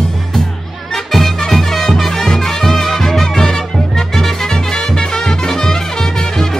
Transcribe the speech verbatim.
(no speech)